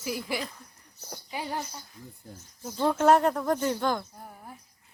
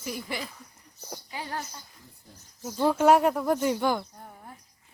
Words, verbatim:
ભૂખ લાગે તો બધું ભાવ.